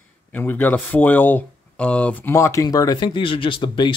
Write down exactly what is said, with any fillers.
And we've got a foil of Mockingbird. I think these are just the base